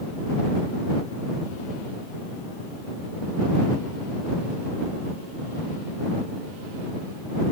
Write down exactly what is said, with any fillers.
(no speech)